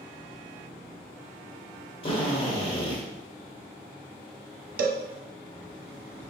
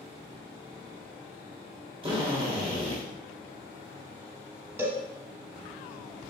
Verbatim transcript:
(no speech)